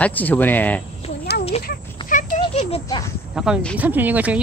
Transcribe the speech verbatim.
봤지 저번에. 야 우리 사, 사진 찍었다. 잠깐만 이 삼촌 이거 지금